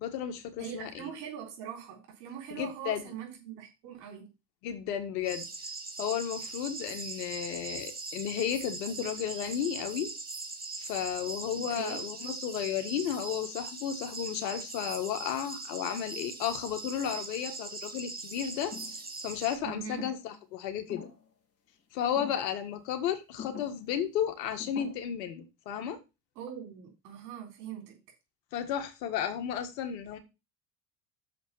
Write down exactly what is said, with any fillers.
بطلة مش فاكرة هي اسمها افلامه ايه. حلوه بصراحه، افلامه حلوه، هو جدا وسلمان كانوا بحبهم قوي. جدا بجد. هو المفروض ان ان هي كانت بنت راجل غني قوي. ف وهو اوكي. وهم صغيرين، هو وصاحبه صاحبه مش عارفة وقع او عمل ايه، اه خبطوله العربية بتاعت الراجل الكبير ده. فمش عارفة قام سجن امم. صاحبه حاجة كده. فهو بقى لما كبر خطف بنته عشان ينتقم منه، فاهمة؟ اوه اها، فهمتك. فتحفة بقى، هما اصلا هم